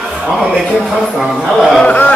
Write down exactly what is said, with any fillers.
I'm gonna make him come from. Hello.